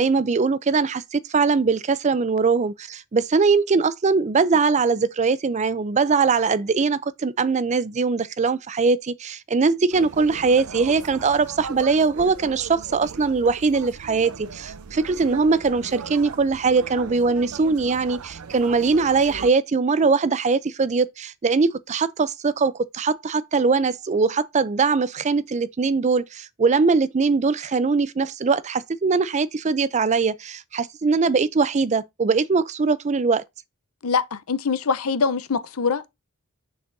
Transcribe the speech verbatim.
زي ما بيقولوا كده أنا حسّيت فعلًا بالكسرة من وراهم، بس أنا يمكن أصلًا بازعل على ذكرياتي معاهم، بازعل على قد إيه أنا كنت مأمنة الناس دي ومدخّلاهم في حياتي، الناس دي كانوا كل حياتي، هي كانت أقرب صاحبة ليّا وهو كان الشخص أصلًا الوحيد اللي في حياتي، فكرة إن هُم كانوا مشاركينّي كل حاجة، كانوا بيونسوني يعني، كانوا ماليين عليَّ حياتي، ومرّة واحدة حياتي فضيت، لإني كنت حاطة الثقة وكنت حاطة حتى الونس وحاطة الدعم في خانة الاتنين دول، ولمّا الاتنين دول خانوني في نفس الوقت، حسّيت إن أنا حياتي فضيت عليَّ، حسّيت إن أنا بقيت وحيدة، وبقيت مكسورة طول الوقت. لأ، أنتِ مش وحيدة ومش مكسورة،